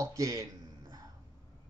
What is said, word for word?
Again.